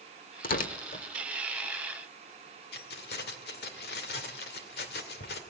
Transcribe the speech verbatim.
(no speech)